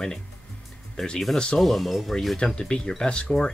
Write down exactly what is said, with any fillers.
winning. There's even a solo mode where you attempt to beat your best score